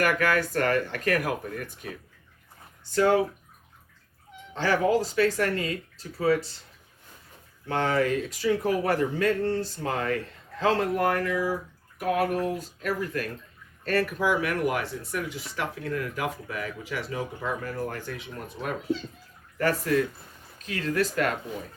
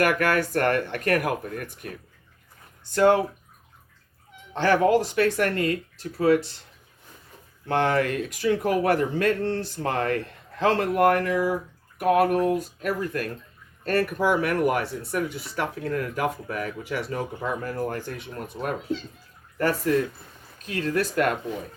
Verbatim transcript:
Yeah, guys, uh, I can't help it. It's cute. So, I have all the space I need to put my extreme cold weather mittens, my helmet liner, goggles, everything, and compartmentalize it instead of just stuffing it in a duffel bag, which has no compartmentalization whatsoever. That's the key to this bad boy.